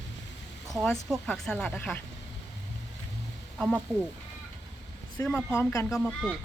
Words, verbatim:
คอสพวกผักสลัดอะค่ะเอามาปลูกซื้อมาพร้อมกันก็มาปลูก